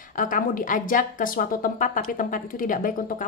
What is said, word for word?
uh, kamu diajak ke suatu tempat tapi tempat itu tidak baik untuk kamu,